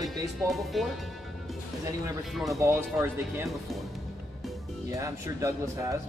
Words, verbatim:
Played baseball before? Has anyone ever thrown a ball as far as they can before? Yeah, I'm sure Douglas has.